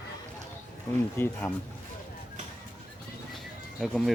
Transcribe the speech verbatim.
ไม่มีที่ทำแล้วก็ไม่